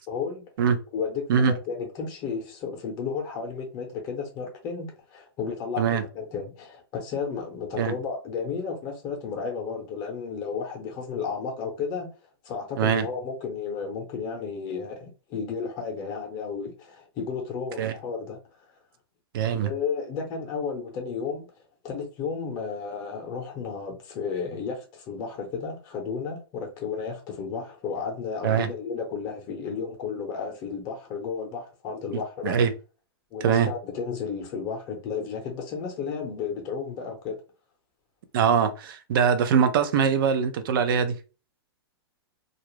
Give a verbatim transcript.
هول، إمم، وبيوديك في مكان اهم. تاني، بتمشي في س في الblue hole حوالي مِيّة متر كده snorkeling وبيطلّعك تمام. لمكان تاني، بس هي م م فاهم. تجربة جميلة وفي نفس الوقت مرعبة برضه، لإن لو واحد بيخاف من الأعماق أو كده، فأعتقد إن تمام. هو ممكن ي ممكن يعني ييجي له حاجة يعني أو ييجي له تروما من أوكي. الحوار ده. جامد. آآ ده كان أول وتاني يوم، تالت يوم رُحنا في يخت في البحر كده، خدونا وركبونا يخت في البحر وقعدنا قضينا تمام. الليلة كلها فيه، اليوم كله بقى في البحر جوّه البحر في عرض إمم، البحر بقى، أيوه، وناس تمام. كانت بتنزل في البحر بlife jacket بس الناس اللي هي ب بتعوم بقى وكده. آه، ده ده في المنطقة اسمها إيه بقى اللي أنت بتقول عليها دي؟